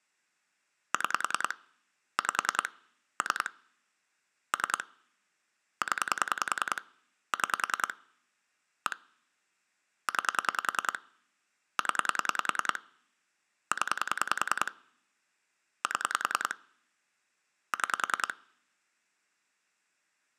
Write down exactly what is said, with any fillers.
(no speech)